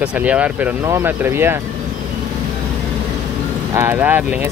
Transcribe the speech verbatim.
Salí a bar, pero no me atrevía a darle en ese